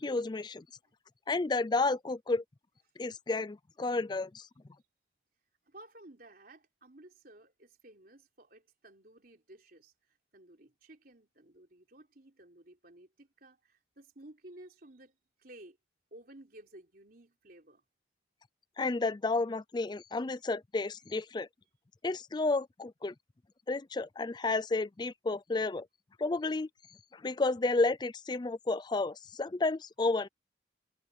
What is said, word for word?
closed missions. And the dal cooked is again curdles. Apart from that, Amritsar is famous for its tandoori dishes tandoori chicken, tandoori roti, tandoori paneer tikka. The smokiness from the clay oven gives a unique flavor. And the dal makhni in Amritsar tastes different. It's slow cooked, richer, and has a deeper flavor. Probably because they let it simmer for hours, sometimes overnight.